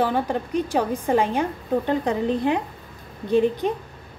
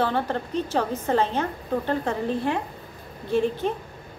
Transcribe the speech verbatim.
दोनों तरफ की चौबीस सिलाइयाँ टोटल कर ली हैं। ये देखिए